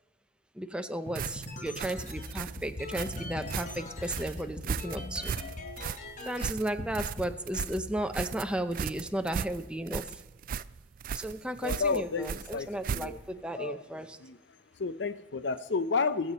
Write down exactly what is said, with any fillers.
because of what you're trying to be perfect. You're trying to be that perfect person everybody's looking up to. Dance is like that, but it's, it's not it's not healthy. It's not that healthy enough. So we can Well, that continue was though. very I just wanted to insightful. like put that in Uh, first. you, so thank you for that. So why will you